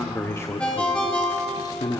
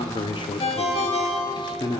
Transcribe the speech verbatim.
very short pause. Just spin